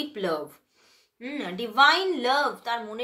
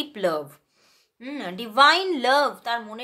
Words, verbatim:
love, hmm, divine love tar mone